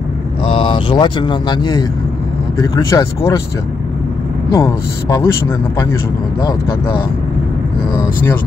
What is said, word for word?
Желательно на ней переключать скорости, ну, с повышенной на пониженную, да, вот когда э, снежная